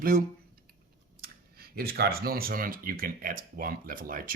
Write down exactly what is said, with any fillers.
Blue. In this card is non-summoned, you can add one level light